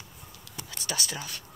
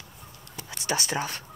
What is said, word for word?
Wat is dat straf?